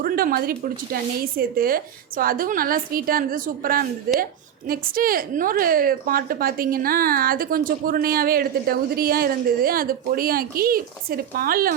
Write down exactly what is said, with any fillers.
உருண்டை மாதிரி பிடிச்சிட்டேன் நெய் சேர்த்து. ஸோ அதுவும் நல்லா ஸ்வீட்டாக இருந்தது, சூப்பராக இருந்தது. நெக்ஸ்ட்டு இன்னொரு பாட்டு பார்த்திங்கன்னா அது கொஞ்சம் குருணையாகவே எடுத்துட்டேன், உதிரியாக இருந்தது. அது பொடியாக்கி சரி பாலில்